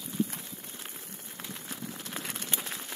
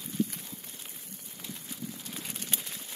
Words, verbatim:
(no speech)